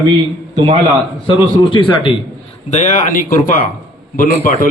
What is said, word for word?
मी तुम्हाला सर्व सृष्टीसाठी दया आणि कृपा बनवून पाठवले।